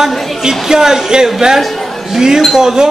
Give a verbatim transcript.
İki ay evvel büyük oğlum